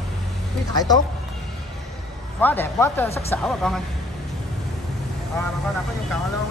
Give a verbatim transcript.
Quý thải tốt, quá đẹp, quá sắc sảo bà con ơi. À, bà con nào có nhu cầu luôn